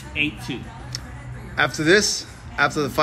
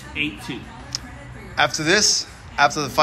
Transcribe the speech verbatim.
eight two. After this, after the fight,